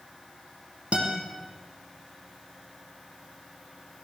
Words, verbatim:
(no speech)